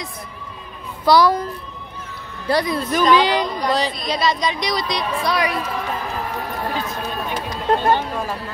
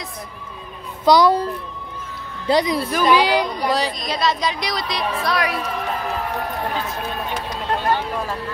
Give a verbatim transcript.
This phone doesn't zoom in, but you guys gotta deal with it. Sorry.